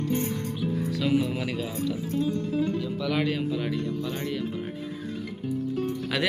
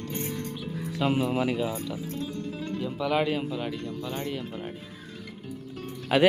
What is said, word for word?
సంబమని కావతారు ఎంపలాడి ఎంపలాడి ఎంపలాడి ఎంపలాడి అదే